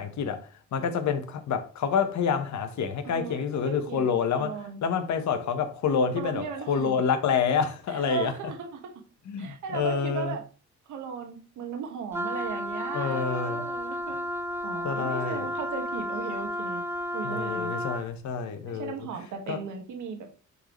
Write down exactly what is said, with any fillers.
อังกฤษอ่ะมันก็จะเป็นแบบเขาก็พยายามหาเสียงให้ใกล้เคียงที่สุดก็คือโคโลนแล้วมันแล้วมันไปสอดคล้องกับโคโลนที่เป็นแบบโคโลนรักแร้อะไรอย่างเงี้ยเออคิดว่าแบบโคโลนเมืองน้ำหอมอะไรอย่างเงี้ยเออเข้าใจผิดโอเคโอเคคุยเลยไม่ใช่ไม่ใช่ไม่ใช่น้ำหอมแต่เป็นเมืองที่มีแบบ